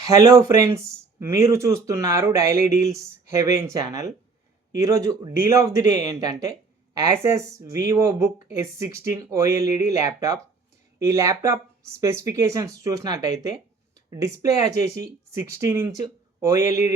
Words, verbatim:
Hello friends, మీరు చూస్తున్నారు daily deals haven channel. ఈరోజు డీల్ ఆఫ్ ది డే ఏంటంటే యాసెస్ Vivo book yes sixteen OLED laptop. ఈ laptop specifications చూసినట్టయితే డిస్ప్లే వచ్చేసి సిక్స్టీన్ ఇంచ్ ఓఎల్ఈడి